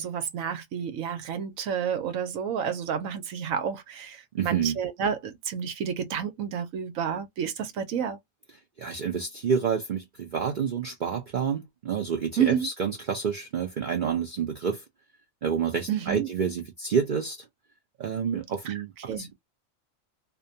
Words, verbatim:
so was nach wie, ja, Rente oder so. Also, da machen sich ja auch manche, Mhm. ne, ziemlich viele Gedanken darüber. Wie ist das bei dir? Ja, ich investiere halt für mich privat in so 'n Sparplan, ne, so Mhm. E-T-Fs, ganz klassisch, ne? Für den einen oder anderen ist es 'n Begriff, ne, wo man recht breit Mhm. diversifiziert ist, ähm, aufm Okay. Aktien